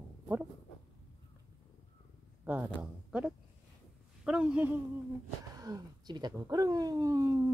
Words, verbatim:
Kodok. Kodok, kodok. Kodok. ちびたくん、kodok.